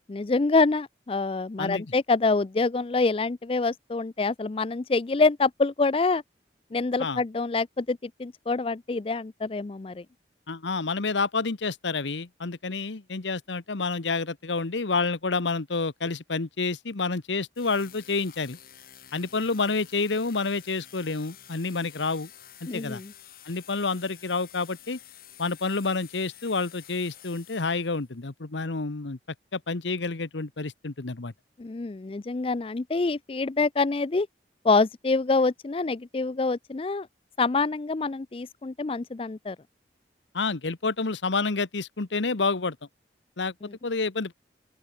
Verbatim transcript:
నిజంగానా? ఆహ్, అందుకే మరంతే కదా! ఉద్యోగంలో ఇలాంటివే వస్తూ ఉంటాయి. అసలు మనం చెయ్యలేని తప్పులు కూడా నిందలు ఆ! పడడం, లేకపోతే తిట్టించుకోవడం అంటే ఇదే అంటారేమో మరి. ఆ! ఆ! మన మీద ఆపాదించేస్తారవి. అందుకని ఏం చేస్తామంటే, మనం జాగ్రత్తగా ఉండి, వాళ్ళని కూడా మనతో కలిసి పనిచేసి, మనం చేస్తూ వాళ్ళతో చేయించాలి. అన్ని పనులు మనమే చేయలేము, మనమే చేసుకోలేము. అన్నీ మనకి రావు. అంతే కదా! హ్మ్. అన్ని పనులు అందరికీ రావు కాబట్టి, మన పనులు మనం చేస్తూ, వాళ్ళతో చేయిస్తూ ఉంటే హాయిగా ఉంటుంది. అప్పుడు మనం చక్కగా పని చేయగలిగేటువంటి పరిస్థితి ఉంటుందనమాట. హ్మ్. నిజంగానే. అంటే ఈ ఫీడ్‌బ్యాక్ అనేది పాజిటివ్‌గా వచ్చినా, నెగెటివ్‌గా వచ్చినా సమానంగా మనం తీసుకుంటే మంచిదంటారు. ఆ! గెలుపోటములు సమానంగా తీసుకుంటేనే బాగుపడతాం. లేకపోతే హ్మ్. కొద్దిగా ఇబ్బంది